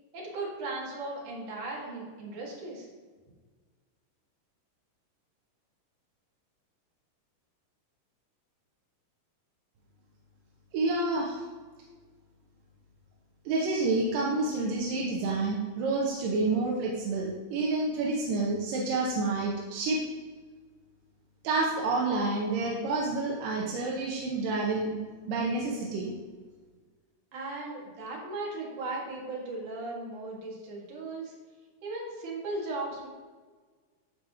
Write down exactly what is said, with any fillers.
It could transform entire in- industries. Definitely, companies will dis- redesign roles to be more flexible. Even traditional such might shift tasks online where possible and solution driven by necessity. And that might require people to learn more digital tools. Even simple jobs